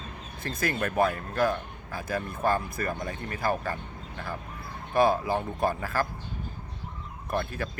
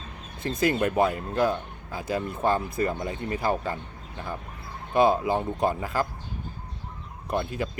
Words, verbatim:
ซิ่งๆบ่อยๆมันก็อาจจะมีความเสื่อมอะไรที่ไม่เท่ากันนะครับก็ลองดูก่อนนะครับก่อนที่จะ